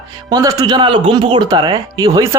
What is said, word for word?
ಒಂದಷ್ಟು ಜನ ಅಲ್ಲಿ ಗುಂಪು ಕೊಡ್ತಾರೆ. ಈ ಹೊಯ್ಸಳ